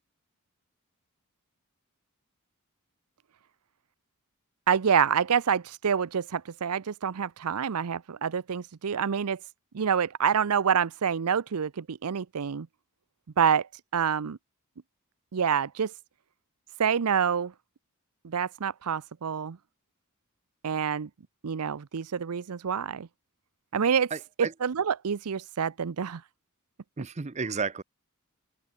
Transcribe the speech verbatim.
Uh, yeah, I guess I still would just have to say, "I just don't have time, I have other things to do." I mean, it's you know, it I don't know what I'm saying no to, it could be anything, but, um, yeah, just say, "No, that's not possible, and, you know, these are the reasons why." I mean, I it's I it's a little easier said than done. Exactly.